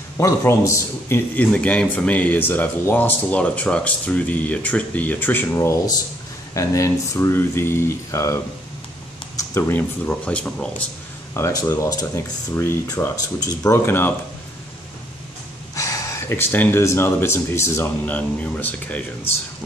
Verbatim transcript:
One of the problems in, in the game for me is that I've lost a lot of trucks through the, attri the attrition rolls and then through the, uh, the, re the replacement rolls. I've actually lost, I think, three trucks, which has broken up extenders and other bits and pieces on uh, numerous occasions.